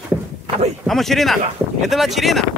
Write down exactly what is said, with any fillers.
Vamos, Chirina. Entra lá, Chirina.